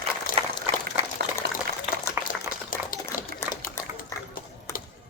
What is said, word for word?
(no speech)